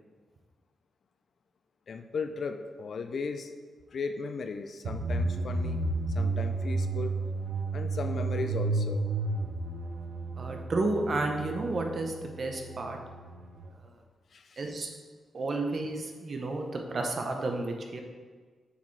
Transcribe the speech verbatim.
Temple trip always create memories, sometimes funny, sometimes peaceful, and some memories also. Uh, true, and you know what is the best part uh, is always you know the prasadam which we